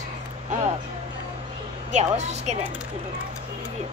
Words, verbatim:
Uh, yeah, let's just get in.